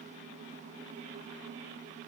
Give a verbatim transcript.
(no speech)